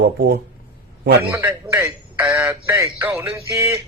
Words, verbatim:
ตัวปูมันมันได้ได้เอ่อได้เก้าหนึ่งสี่